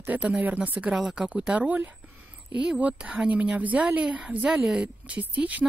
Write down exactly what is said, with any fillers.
Это, наверное, сыграло какую-то роль. И вот они меня взяли, взяли частично.